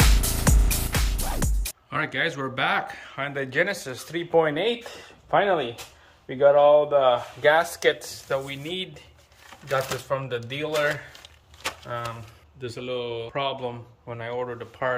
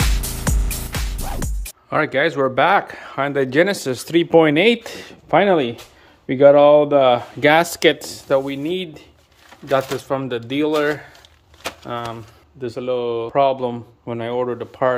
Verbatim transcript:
Alright guys, we're back on the Genesis three point eight. Finally, we got all the gaskets that we need. Got this from the dealer. Um, there's a little problem when I ordered the part.